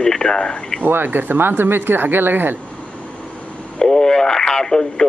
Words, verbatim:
waa garta maanta meedkii xagee laga helay oo xaafado